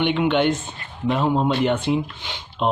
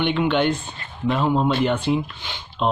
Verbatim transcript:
अस्सलामुअलैकुम गाइस, मैं हूं मोहम्मद यासीन और